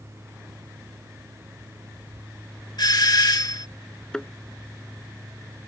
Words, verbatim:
(no speech)